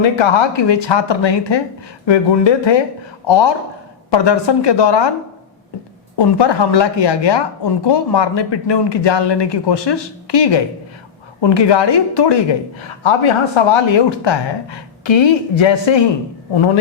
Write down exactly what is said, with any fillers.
ने कहा कि वे छात्र नहीं थे, वे गुंडे थे और प्रदर्शन के दौरान उन पर हमला किया गया, उनको मारने पीटने, उनकी जान लेने की कोशिश की गई, उनकी गाड़ी तोड़ी गई। अब यहाँ सवाल ये उठता है कि जैसे ही उन्होंने